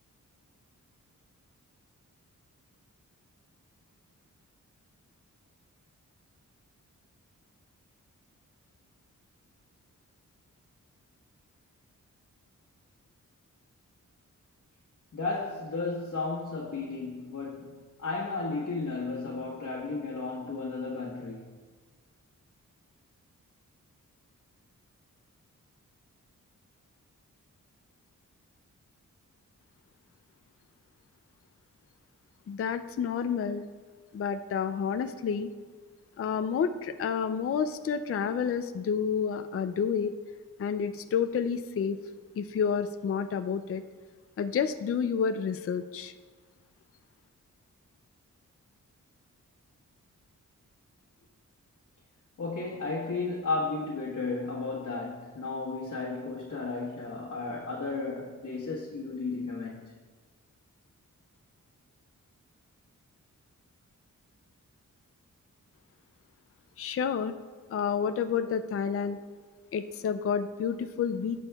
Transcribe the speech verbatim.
That does sounds appealing, but I'm a little nervous about traveling alone to another country. That's normal, but uh, honestly, uh, more tr- uh, most uh, travelers do uh, uh, do it, and it's totally safe if you are smart about it. Uh, just do your research. Okay, I feel a bit better about that. Now, beside Costa Rica, are other places you would recommend? Sure. Uh, what about the Thailand? It's uh, got beautiful beach